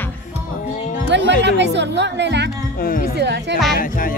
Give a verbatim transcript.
มันเหมือนเราไปสวนเงาะเลยนะพี่เสือใช่ไหม